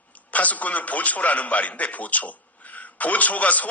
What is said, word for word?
파수꾼은 보초라는 말인데 보초. 보초가 소